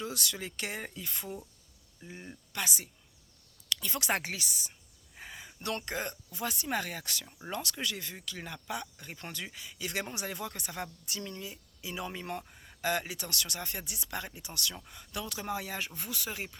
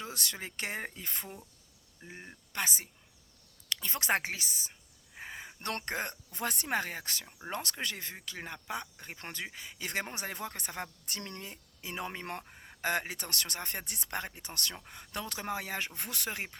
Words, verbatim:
choses sur lesquelles il faut passer. Il faut que ça glisse. Donc, euh, voici ma réaction. Lorsque j'ai vu qu'il n'a pas répondu, et vraiment, vous allez voir que ça va diminuer énormément euh, les tensions. Ça va faire disparaître les tensions dans votre mariage. Vous serez plus